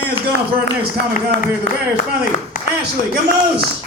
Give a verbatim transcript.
It's going for our next Comic Con appearance. The very funny Ashley Gamos.